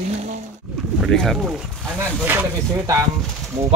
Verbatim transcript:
สวัสดีครับอันนั้นเขาจะไปซื้อตามหมู่